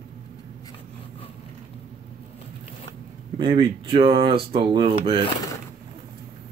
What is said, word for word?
Maybe just a little bit.